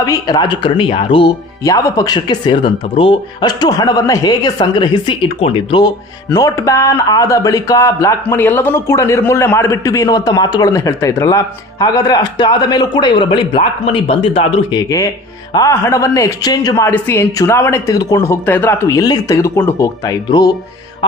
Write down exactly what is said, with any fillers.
ರಾಜಕಾರಣಿ ಯಾರು, ಯಾವ ಪಕ್ಷಕ್ಕೆ ಸೇರಿದಂಥವರು, ಅಷ್ಟು ಹಣವನ್ನು ಹೇಗೆ ಸಂಗ್ರಹಿಸಿ ಇಟ್ಕೊಂಡಿದ್ರು, ನೋಟ್ ಬ್ಯಾನ್ ಆದ ಬಳಿಕ ಬ್ಲಾಕ್ ಮನಿ ಎಲ್ಲವನ್ನೂ ಕೂಡ ನಿರ್ಮೂಲನೆ ಮಾಡಿಬಿಟ್ಟಿವಿ ಎನ್ನುವಂಥ ಮಾತುಗಳನ್ನು ಹೇಳ್ತಾ ಇದ್ರಲ್ಲ. ಹಾಗಾದರೆ ಅಷ್ಟು ಆದ ಮೇಲೂ ಕೂಡ ಇವರ ಬಳಿ ಬ್ಲಾಕ್ ಮನಿ ಬಂದಿದ್ದಾದರೂ ಹೇಗೆ? ಆ ಹಣವನ್ನೇ ಎಕ್ಸ್ಚೇಂಜ್ ಮಾಡಿಸಿ ಏನು ಚುನಾವಣೆಗೆ ತೆಗೆದುಕೊಂಡು ಹೋಗ್ತಾ ಇದ್ರು ಅಥವಾ ಎಲ್ಲಿಗೆ ತೆಗೆದುಕೊಂಡು ಹೋಗ್ತಾ ಇದ್ರು?